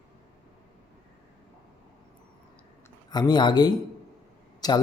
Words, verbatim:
আমি আগেই চাল